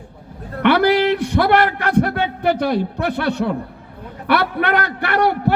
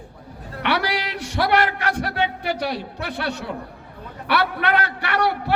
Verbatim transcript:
আমি সবার কাছে দেখতে চাই প্রশাসন আপনারা কারো